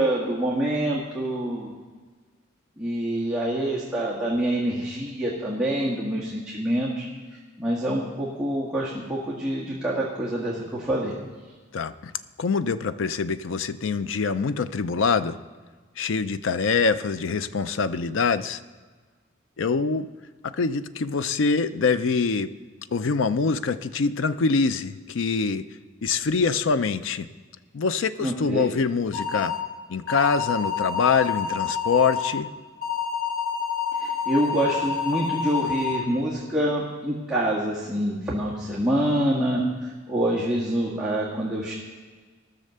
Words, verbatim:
do momento, e aí está da minha energia também, dos meus sentimentos, mas é um pouco, gosto um pouco de de cada coisa dessa que eu falei. Tá. Como deu para perceber que você tem um dia muito atribulado, cheio de tarefas, de responsabilidades, eu acredito que você deve ouvir uma música que te tranquilize, que esfrie a sua mente. Você costuma Ok. ouvir música em casa, no trabalho, em transporte? Eu gosto muito de ouvir música em casa, assim, final de semana, ou às vezes o- ah, quando eu